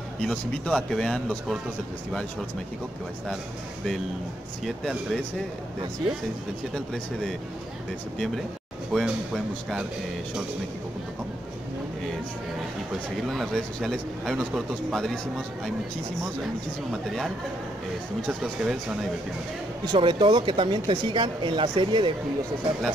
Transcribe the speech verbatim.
Y los invito a que vean los cortos del Festival Shorts México, que va a estar del siete al trece, del, seis, del siete al trece de, de septiembre. Pueden, pueden buscar eh, shorts mexico punto com este, y pues seguirlo en las redes sociales. Hay unos cortos padrísimos, hay muchísimos, hay muchísimo material, este, muchas cosas que ver, se van a divertir mucho. Y sobre todo que también te sigan en la serie de Julio César. La